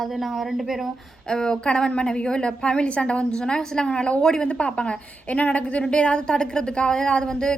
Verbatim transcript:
அது நாங்கள் ரெண்டு பேரும் கணவன் மனைவியோ இல்லை ஃபேமிலி சண்டை வந்து சொன்னால் சில நல்லா ஓடி வந்து பார்ப்பாங்க என்ன நடக்குதுன்ட்டு ஏதாவது தடுக்கிறதுக்காக ஏதாவது வந்து